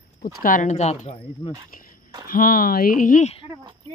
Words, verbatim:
पुचकारण जात। हाँ ये